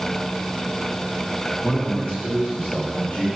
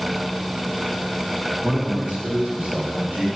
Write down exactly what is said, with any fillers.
One of them is food consultant.